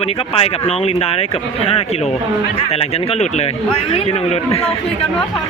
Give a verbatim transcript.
วันนี้ก็ไปกับน้องลินดาได้เกือบห้ากิโลแต่หลังจากนั้นก็หลุดเลยพี่น้องหลุดเราคุยกันว่า